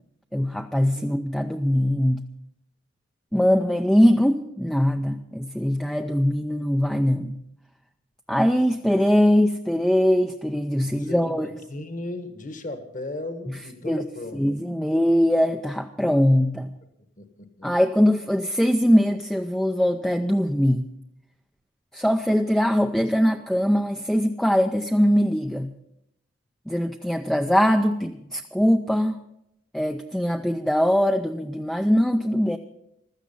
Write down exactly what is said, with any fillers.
O rapazinho não tá dormindo. Mando, me ligo, nada. Se ele tá dormindo, não vai não. Aí esperei, esperei, esperei, deu seis Dia de horas, biquíni, de chapéu e deu toda pronta. seis e meia, eu tava pronta. Aí quando foi de seis e meia, eu disse, eu vou voltar a dormir. Só fez eu tirar a roupa e entrar na cama, mas seis e quarenta esse homem me liga. Dizendo que tinha atrasado, pedi desculpa, é, que tinha perdido a hora, dormido demais. Não, tudo bem.